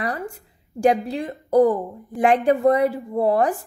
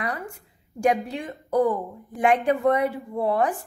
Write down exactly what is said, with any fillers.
sounds W O, like the word was